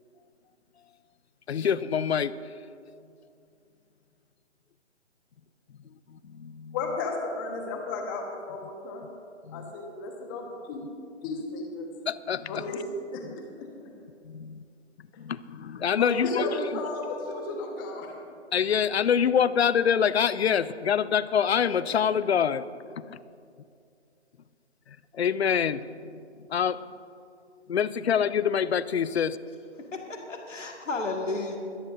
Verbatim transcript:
ไอ้เหี้ยมาใหม่When Pastor Ernest, after I got one more time, I said, blessed are the peacemakers. I know you walked, uh, yeah, I know you walked out of there like, I, yes, got up that call. I am a child of God. Amen. Uh, Minister Kelly, I give the mic back to you, sis. Hallelujah.